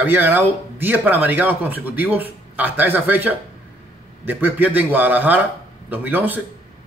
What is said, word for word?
había ganado diez Panamericanos consecutivos hasta esa fecha. Después pierde en Guadalajara, dos mil once.